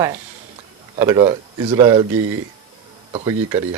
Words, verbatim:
ꯑꯗꯨꯒ ꯏꯖ꯭ꯔꯥꯏꯜꯒꯤ ꯑꯩꯈꯣꯏꯒꯤ ꯀꯔꯤ